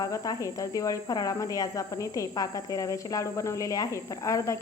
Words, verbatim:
स्वागत आहे. तर दिवाळी फराळामध्ये आज आपण इथे पाकातले रव्याचे लाडू बनवलेले आहे. तर अर्धा